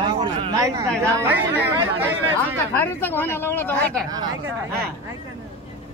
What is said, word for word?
खर्च कोणाला